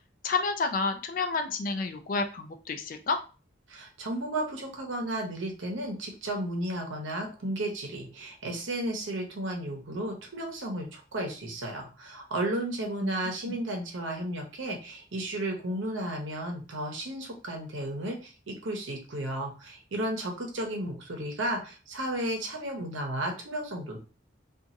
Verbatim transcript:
참여자가 투명한 진행을 요구할 방법도 있을까? 정보가 부족하거나 느릴 때는 직접 문의하거나 공개 질의, 에스엔에스를 통한 요구로 투명성을 촉구할 수 있어요. 언론 제보나 시민단체와 협력해 이슈를 공론화하면 더 신속한 대응을 이끌 수 있고요. 이런 적극적인 목소리가 사회의 참여 문화와 투명성도